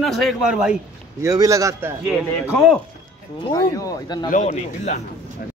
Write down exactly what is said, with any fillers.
ना से एक बार भाई ये भी लगाता है, ये देखो लो नहीं